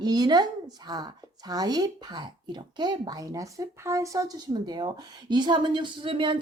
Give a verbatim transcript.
이는 사, 사이 팔 이렇게 마이너스 팔 써주시면 돼요. 이, 삼은 육 쓰면